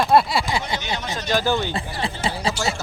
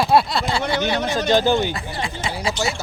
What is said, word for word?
Hindi naman sadya daw eh. Kanina pa ito.